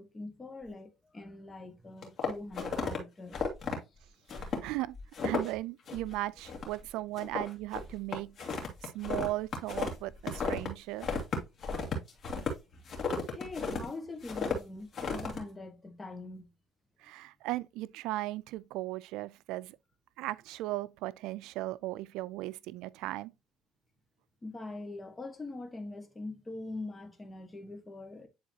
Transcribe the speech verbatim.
looking for like in like uh, two hundred characters. And then you match with someone and you have to make small talk with a stranger. Hey, how is it going for the hundredth time? And you're trying to gauge if there's actual potential or if you're wasting your time. While also not investing too much energy before